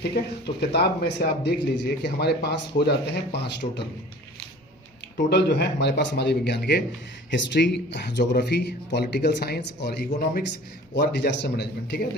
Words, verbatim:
ठीक है। तो किताब में से आप देख लीजिए कि हमारे पास हो जाते हैं पांच टोटल टोटल जो है हमारे पास समाज विज्ञान के हिस्ट्री, ज्योग्राफी, पॉलिटिकल साइंस और इकोनॉमिक्स और डिजास्टर मैनेजमेंट। ठीक है।